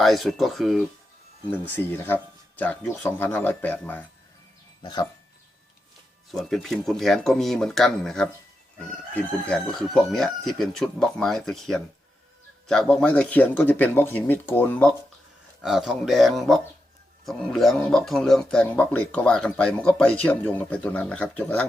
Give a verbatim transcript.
ปลายสุดก็คือหนึ่งสี่นะครับจากยุคสองพันห้าร้อยแปดมานะครับส่วนเป็นพิมพ์ขุนแผนก็มีเหมือนกันนะครับพิมพ์ขุนแผนก็คือพวกเนี้ยที่เป็นชุดบล็อกไม้ตะเคียนจากบล็อกไม้ตะเคียนก็จะเป็นบล็อกหินมิดโกนบล็อกอ่าทองแดงบล็อกทองเหลืองบล็อกทองเหลืองแต่งบล็อกเหล็กก็ว่ากันไปมันก็ไปเชื่อมโยงกันไปตัวนั้นนะครับจนกระทั่ง